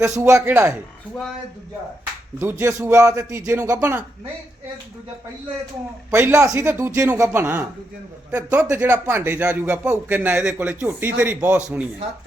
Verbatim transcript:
ਤੇ ਸੂਆ ਕਿਹੜਾ ਇਹ? ਸੂਆ ਇਹ ਦੂਜਾ ਦੂਜੇ ਸੂਆ ਤੇ ਤੀਜੇ ਨੂੰ ਗੱਭਣਾ? ਨਹੀਂ ਇਹ ਦੂਜਾ ਪਹਿਲੇ ਤੋਂ ਪਹਿਲਾ ਸੀ ਤੇ ਦੂਜੇ ਨੂੰ ਗੱਭਣਾ। ਤੇ ਦੁੱਧ ਜਿਹੜਾ ਭਾਂਡੇ ਚ ਆ ਜਾਊਗਾ ਭਾਊ ਕਿੰਨਾ ਇਹਦੇ ਕੋਲੇ? ਝੋਟੀ ਤੇਰੀ ਬਹੁਤ ਸੋਹਣੀ ਹੈ।